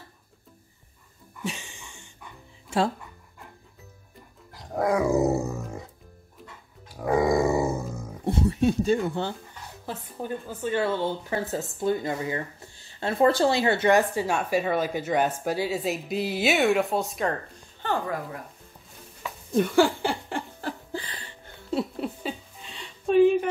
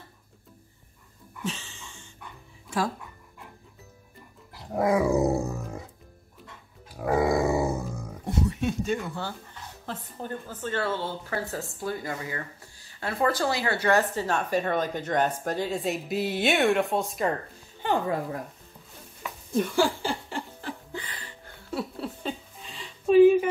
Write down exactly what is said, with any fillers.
Ta. You do, huh? Let's look, at, let's look at our little Princess Splootin over here. Unfortunately, her dress did not fit her like a dress, but it is a beautiful skirt. Oh, rub, rub. What do you got?